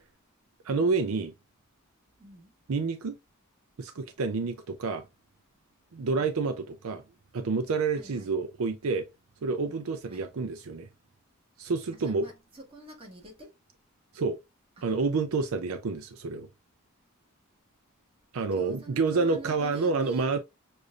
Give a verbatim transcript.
あの上に、ニンニク、薄く切ったニンニクとか、ドライトマトとか、あとモッツァレラチーズを置いて、それをオーブントースターで焼くんですよね。そうするともう、そこの中に入れて、そう、あのオーブントースターで焼くんですよ、それを。あの餃子の皮のあの回っ